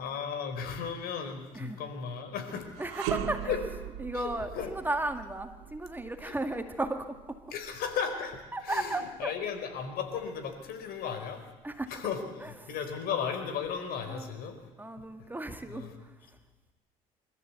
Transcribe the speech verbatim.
아 그러면 잠깐만. 이거 친구 따라하는 거야. 친구 중에 이렇게 하는 애가 있더라고. 아 이게 근데 안 바꿨는데 막 틀리는 거 아니야? 그냥 정답 아닌데 막 이러는 거 아니야 지금? 아 너무 웃겨가지고.